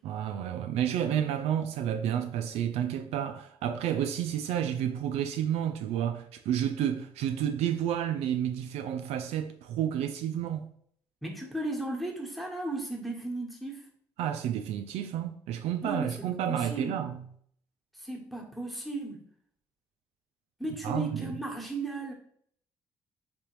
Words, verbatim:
Ouais, ouais, ouais, mais je mais maman, ça va bien se passer, t'inquiète pas. Après aussi, c'est ça, j'y vais progressivement, tu vois. Je peux, je te, je te dévoile mes, mes différentes facettes progressivement. Mais tu peux les enlever tout ça là ou c'est définitif? Ah, c'est définitif, hein. Je compte Non mais pas, je c'est compte pas pas m'arrêter là, possible. hein. C'est pas possible. Mais tu Ah, n'es qu'un mais marginal.